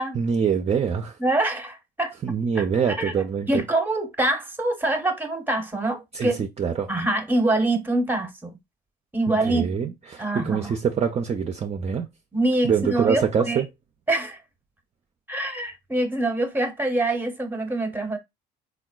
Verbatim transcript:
Ni idea, ni idea Y es totalmente. como un tazo, ¿sabes lo que es un tazo, no? Sí, Que, sí, claro. ajá, igualito un tazo, igualito. Ve. ¿Y cómo Ajá. hiciste para conseguir esa moneda? Mi ¿De dónde te la exnovio fue, sacaste? mi exnovio fue hasta allá y eso fue lo que me trajo.